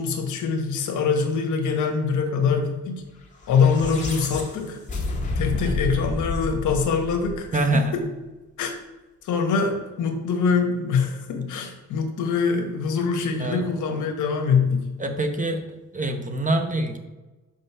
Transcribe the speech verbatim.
satış yöneticisi aracılığıyla genel müdüre kadar gittik. Adamlara bunu sattık. Tek tek ekranlarını tasarladık. Sonra mutlu ve mutlu ve huzurlu şekilde evet. kullanmaya devam ettik. E peki e, bunlarla ilgili